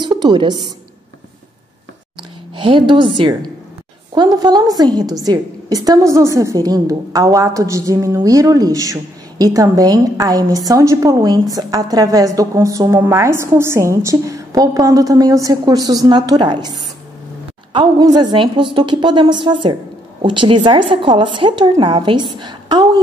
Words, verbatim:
futuras. Reduzir. Quando falamos em reduzir, estamos nos referindo ao ato de diminuir o lixo e também a emissão de poluentes através do consumo mais consciente, poupando também os recursos naturais. Alguns exemplos do que podemos fazer: utilizar sacolas retornáveis ao